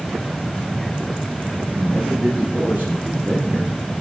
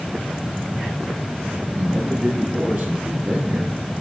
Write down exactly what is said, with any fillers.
As we did before, some feedback here.